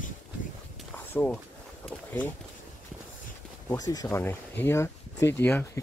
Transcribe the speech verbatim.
Ach so, okay. Wusste ich auch nicht. Hier seht ihr, hier